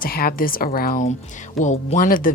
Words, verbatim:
to have this around, well, one of the